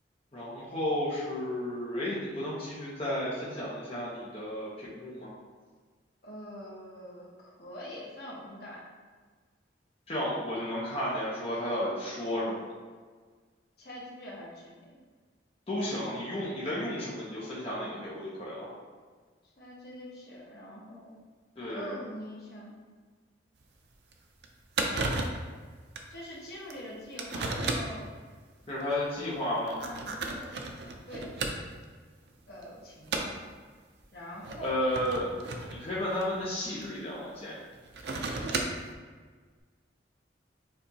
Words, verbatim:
然后是，哎，你不能继续再分享一下你的屏幕吗？呃，可以，非常敏感。这样我就能看见说他到底说什么了。ChatGPT 还是 Gmail？都行，你用你在用什么你就分享哪个给我就可以了。ChatGPT，然后对，哦，你想，这是 g 里的计划。这是他的计划吗？对，呃，情况。然后呃，你可以问他问的细致一点，我建议。